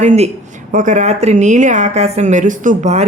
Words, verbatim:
మారింది. ఒక రాత్రి నీలి ఆకాశం మెరుస్తూ భారీ